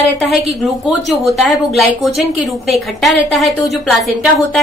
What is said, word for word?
रहता है कि ग्लूकोज जो होता है वो ग्लाइकोजन के रूप में इकट्ठा रहता है, तो जो प्लासेंटा होता है